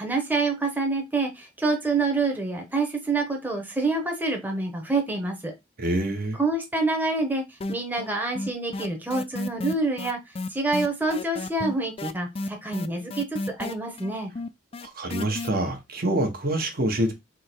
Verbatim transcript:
話し合いを重ねて、共通のルールや大切なことをすり合わせる場面が増えています。ええ。こうした流れで、みんなが安心できる共通のルールや違いを尊重し合う雰囲気が社会に根付きつつありますね。わかりました。今日は詳しく教えて